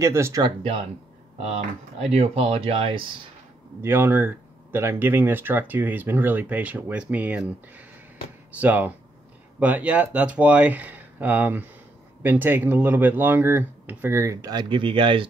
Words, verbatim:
get this truck done. Um, I do apologize. The owner that I'm giving this truck to, he's been really patient with me, and so, but yeah, that's why um, been taking a little bit longer. I figured I'd give you guys